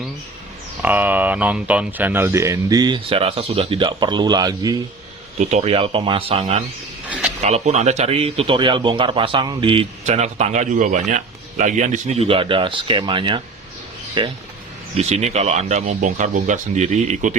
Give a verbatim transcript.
uh, nonton channel D N D, saya rasa sudah tidak perlu lagi tutorial pemasangan. Kalaupun Anda cari tutorial bongkar pasang di channel tetangga juga banyak. Lagian di sini juga ada skemanya. Oke. Di sini kalau Anda mau bongkar-bongkar sendiri, ikuti